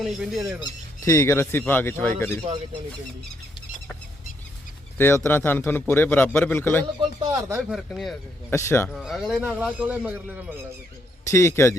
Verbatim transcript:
ਨਹੀਂ ਪੈਂਦੀ ਇਹਦੇ ਨੂੰ। ਠੀਕ ਹੈ, ਰੱਸੀ ਪਾ ਕੇ ਚਵਾਈ ਕਰੀ ਪਾ ਕੇ ਚੋਣੀ ਪੈਂਦੀ। ਤੇ ਉਤਰਾ ਥਣ ਤੁਹਾਨੂੰ ਪੂਰੇ ਬਰਾਬਰ ਬਿਲਕੁਲ ਬਿਲਕੁਲ ਧਾਰ ਦਾ ਵੀ ਫਰਕ ਨਹੀਂ ਹੈਗਾ। ਅੱਛਾ, ਅਗਲੇ ਨਾਲ ਅਗਲਾ ਚੋਲੇ ਮਗਰਲੇ ਨਾਲ ਮਗਲਾ। ਠੀਕ ਹੈ ਜੀ।